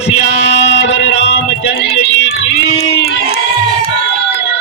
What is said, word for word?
सियावर रामचंद्र जी की।